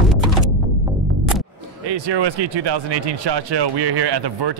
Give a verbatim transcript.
Hey, Sierra Whiskey two thousand eighteen SHOT Show. We are here at the Vertex